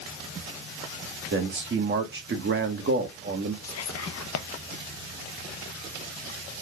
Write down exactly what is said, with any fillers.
Thence he marched to Grand Gulf on the